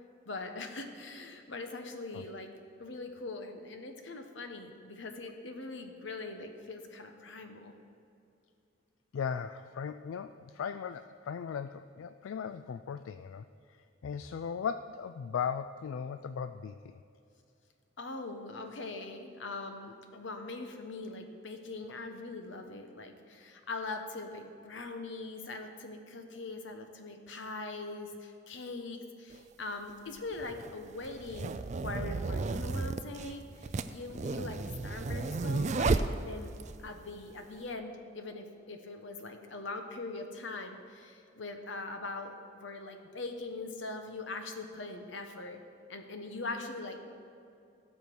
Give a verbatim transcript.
but but it's actually Okay. like really cool, and, and it's kind of funny because it, it really really like feels kind of primal. Yeah, prime, you know, primal, primal and yeah, primal and comforting, you know. And so, what about, you know, what about baking? Oh, okay. Um, well, maybe for me, like baking, I really love it. Like, I love to bake brownies. I love to make cookies. I love to make pies, cakes. Um, it's really like a waiting for, like, you know what I'm saying? You you like start very slow, and then at the at the end, even if if it was like a long period of time, with uh, about for like baking and stuff, you actually put in effort, and and you actually like